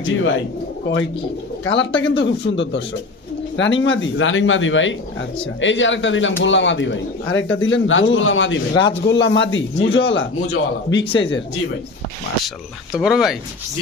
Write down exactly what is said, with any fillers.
জি ভাই কয় কি কালারটা কিন্তু খুব সুন্দর দর্শক রানিং মাদি রানিং মাদি ভাই আচ্ছা এই যে আরেকটা দিলাম গোল্লা মাদি ভাই আরেকটা দিলেন রাজগোল্লা মাদি ভাই রাজগোল্লা মাদি মুজওয়ালা মুজওয়ালা বিগ সাইজের জি ভাই মাশাআল্লাহ তো বড় ভাই